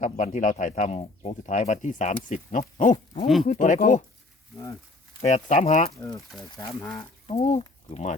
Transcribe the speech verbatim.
ครับวันที่เราถ่ายทำโค้งสุดท้ายวันที่สามสิบเนาะโอ้ตัวไหนปูแปดสามห้าเออแปดสามห้าโอ้คือมา